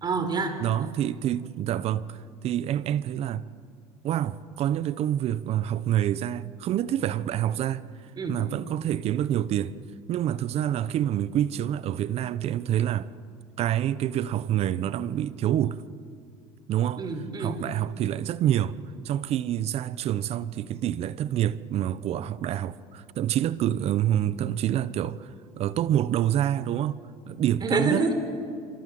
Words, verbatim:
Ờ, thế à? Đó, thì thì dạ vâng, thì em em thấy là wow, có những cái công việc ờ, học nghề ra không nhất thiết phải học đại học ra mà Ừ. vẫn có thể kiếm được nhiều tiền. Nhưng mà thực ra là khi mà mình quy chiếu lại ở Việt Nam thì em thấy là cái cái việc học nghề nó đang bị thiếu hụt, đúng không? Ừ. Ừ. Học đại học thì lại rất nhiều, trong khi ra trường xong thì cái tỷ lệ thất nghiệp mà của học đại học thậm chí là cử ờ, thậm chí là kiểu ở top một đầu ra, đúng không? Điểm cao nhất